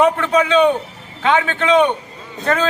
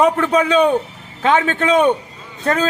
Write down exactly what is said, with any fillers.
తోపుడు పళ్ళు కార్మికులు చెరువు